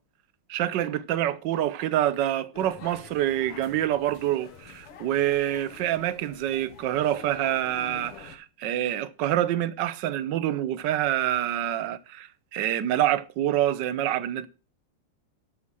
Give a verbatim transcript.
شكلك بتتابع الكورة وكده. ده الكورة في مصر جميلة برضو، وفي أماكن زي القاهرة فيها آه، القاهرة دي من أحسن المدن، وفيها آه، ملاعب كورة زي ملعب النادي.